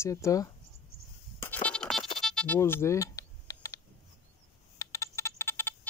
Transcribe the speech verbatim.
Seta was the